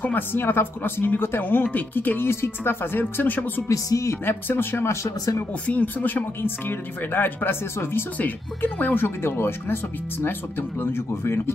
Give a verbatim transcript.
Como assim? Ela tava com o nosso inimigo até ontem. Que que é isso? O que, que você tá fazendo? Por que você não chama o Suplicy, né? Por que você não chama Samuel Bonfim? Por que você não chama alguém de esquerda de verdade pra ser sua vice? Ou seja, porque não é um jogo ideológico, não é sobre, não é sobre ter um plano de governo.